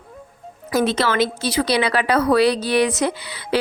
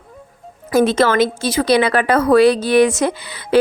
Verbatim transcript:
এদিকে অনেক কিছু কেনাকাটা হয়ে গিয়েছে।